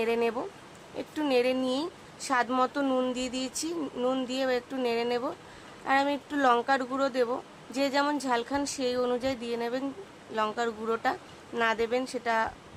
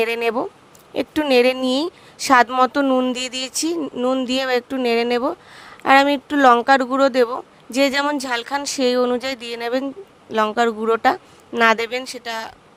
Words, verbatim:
নেড়ে নেব। একটু নেড়ে নিয়েই স্বাদ মতো নুন দিয়ে দিয়েছি, নুন দিয়ে একটু নেড়ে নেব। আর আমি একটু লঙ্কার গুঁড়ো দেব, যে যেমন ঝাল খান সেই অনুযায়ী দিয়ে নেবেন লঙ্কার গুঁড়োটা, না দেবেন সেটা